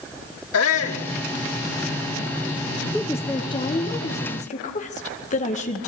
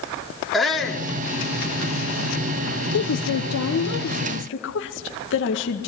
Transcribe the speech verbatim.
Hey! It is so downright request that I should do